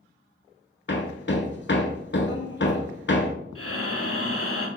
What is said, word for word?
(no speech)